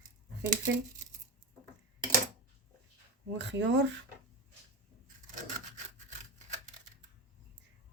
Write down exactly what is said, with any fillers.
فلفل وخيار